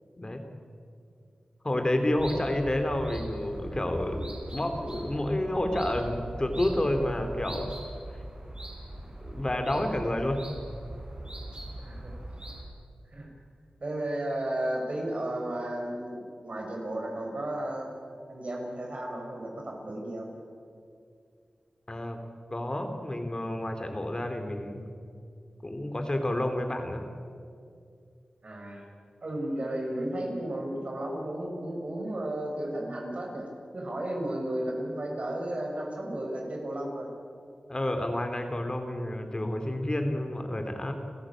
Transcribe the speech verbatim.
Đấy, hồi đấy đi hội chợ như thế là mình, kiểu, bóp mỗi hỗ trợ chuột rút thôi mà, kiểu, về đau hết cả người luôn. Thế ờ, Tiến ờ, mà ngoài chạy bộ là còn có tham gia môn thể thao nào không, là có tập luyện gì không? À, có, mình, ờ, ngoài chạy bộ ra thì mình cũng có chơi cầu lông với bạn nữa. À, ừ, giờ này mình thấy môn cầu lông cũng cũng cũng ờ, kiểu thịnh hành phết nha. Cứ hỏi mười người là cũng phải cỡ ờ, năm sáu người là chơi cầu lông rồi. Ờ, ở ngoài này cầu lông thì từ hồi sinh viên mọi người đã